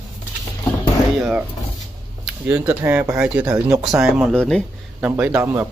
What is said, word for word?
dương cơ tha và hai chia thử nhục sai một lớn đấy nằm bấy đâm